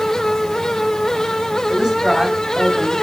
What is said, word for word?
It was brought over